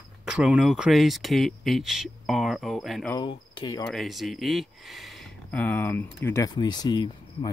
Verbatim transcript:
Chronocraze, K H R O N O K R A Z E. Um, you'll definitely see my